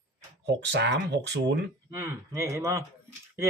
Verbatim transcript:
หกสามหกศูนย์อืมนี่เห็นมั้ย